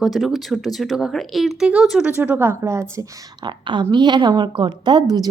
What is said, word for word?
কতটুকু ছোট ছোট কাঁকড়া, এর থেকেও ছোট ছোট কাঁকড়া আছে। আর আমি আর আমার কর্তা দুজন